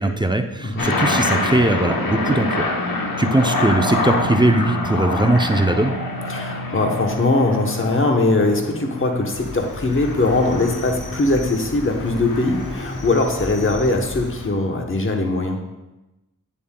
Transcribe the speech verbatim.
intérêt, surtout si ça crée euh, voilà, beaucoup d'emplois. Tu penses que le secteur privé, lui, pourrait vraiment changer la donne? Bah, franchement, j'en sais rien, mais euh, est-ce que tu crois que le secteur privé peut rendre l'espace plus accessible à plus de pays? Ou alors c'est réservé à ceux qui ont ah, déjà les moyens?